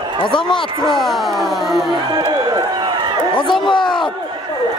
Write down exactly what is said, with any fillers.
Azamat mı? Azamat!